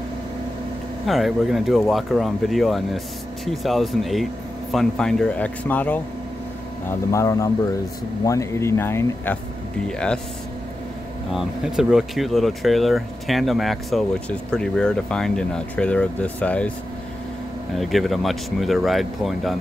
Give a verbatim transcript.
Alright, we're going to do a walk around video on this two thousand eight Funfinder X model. Uh, the model number is one eighty-nine F B S. Um, it's a real cute little trailer, tandem axle, which is pretty rare to find in a trailer of this size. And it'll give it a much smoother ride pulling down